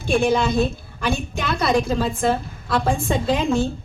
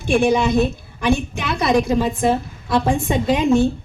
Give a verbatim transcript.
केलेला आहे आणि त्या कार्यक्रमाचं आपण सगळ्यांनी